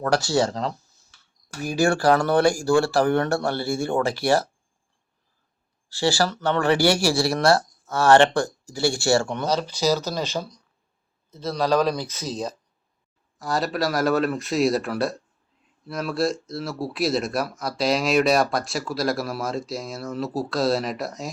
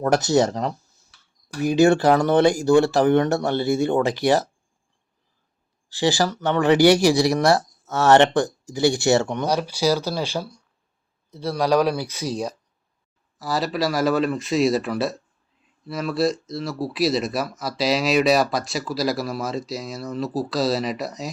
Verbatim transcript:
ഉടച്ച് ചേർക്കണം. വീഡിയോയിൽ കാണുന്ന പോലെ ഇതുപോലെ തവി കൊണ്ട് നല്ല രീതിയിൽ ഉടയ്ക്കുക. ശേഷം നമ്മൾ റെഡിയാക്കി വെച്ചിരിക്കുന്ന ആ അരപ്പ് ഇതിലേക്ക് ചേർക്കുന്നു. അരപ്പ് ചേർത്തതിന് ശേഷം ഇത് നല്ലപോലെ മിക്സ് ചെയ്യുക. അരപ്പെല്ലാം നല്ലപോലെ മിക്സ് ചെയ്തിട്ടുണ്ട്. ഇനി നമുക്ക് ഇതൊന്ന് കുക്ക് ചെയ്തെടുക്കാം. ആ തേങ്ങയുടെ ആ പച്ചക്കുത്തലൊക്കെ ഒന്ന് മാറി തേങ്ങ ഒന്ന് കുക്ക് ആകാനായിട്ട്